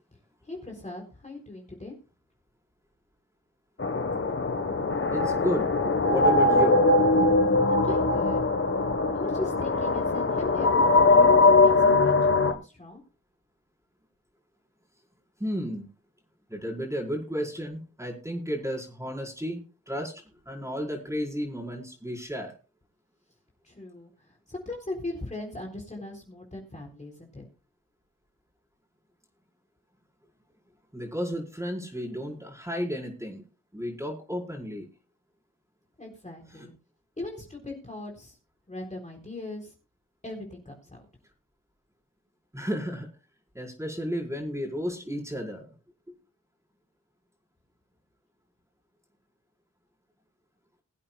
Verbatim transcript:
Hey Prasad, how are you doing today? It's good. What about you? I'm doing good. I was just thinking, as in, have you ever wondered what makes a friendship bond strong? Hmm, little bit a good question. I think it is honesty, trust, and all the crazy moments we share. True. Sometimes I feel friends understand us more than family, isn't it? Because with friends we don't hide anything. We talk openly. Exactly. Even stupid thoughts, random ideas, everything comes out. Especially when we roast each other.